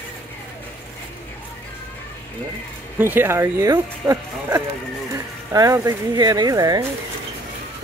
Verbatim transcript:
Really? Yeah, are you? I don't think I can move it. I don't think you can either.